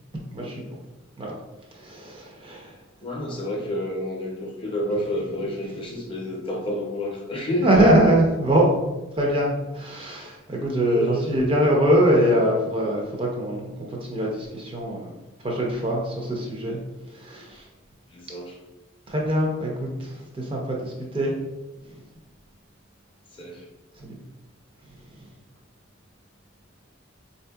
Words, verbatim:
Moi, je suis pour. Voilà. Ouais, non, c'est vrai qu'on a eu pour que la voix, il faudrait que je réfléchisse, mais ils étaient en train de me convaincre. Bon, très bien. Écoute, je- j'en suis bien heureux et il euh, faudra, faudra qu'on qu'on continue la discussion euh, prochaine fois sur ce sujet. Ça marche. Très bien, écoute, c'était sympa de discuter. Salut. Salut.